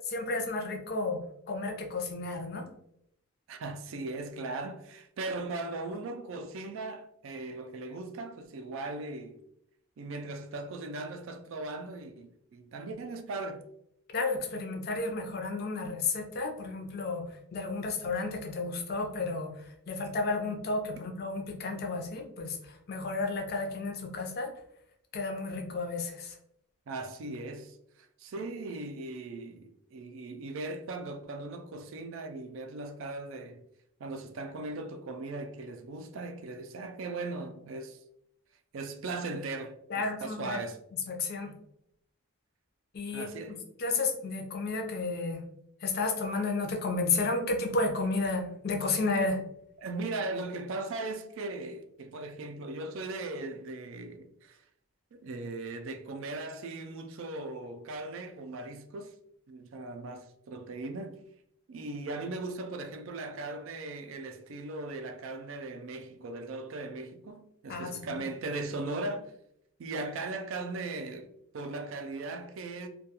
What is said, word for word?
Siempre es más rico comer que cocinar, ¿no? Así es, claro. Pero cuando uno cocina eh, lo que le gusta, pues igual y, y mientras estás cocinando estás probando y, y también es padre. Claro, experimentar ir mejorando una receta, por ejemplo, de algún restaurante que te gustó, pero le faltaba algún toque, por ejemplo, un picante o así, pues mejorarla cada quien en su casa queda muy rico a veces. Así es. Sí, y, y- y ver cuando, cuando uno cocina y ver las caras de cuando se están comiendo tu comida y que les gusta y que les dice, ah, qué bueno, es, es placentero, Claro, es está una gran suave. satisfacción. Y Así es. pues, clases de comida que estabas tomando y no te convencieron, ¿qué tipo de comida, de cocina era? Eh, Mira, lo que pasa es que, que, por ejemplo, yo soy de, de, eh, de comer así mucho carne o mariscos, mucha más proteína. Y a mí me gusta, por ejemplo, la carne, el estilo de la carne de México, del norte de México, Ah, sí. específicamente de Sonora. Y acá la carne, por la calidad que es,